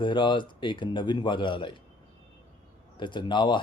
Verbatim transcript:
शहरात एक नवीन वादळ आलं आहे. त्याचं नाव आहे